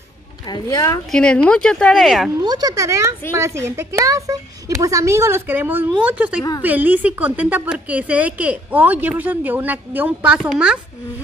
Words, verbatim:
Adiós. ¿Tienes mucha tarea? ¿Tienes mucha tarea ¿Sí? para la siguiente clase? Y pues amigos, los queremos mucho. Estoy ah. feliz y contenta porque sé de que hoy Jefferson dio, una, dio un paso más.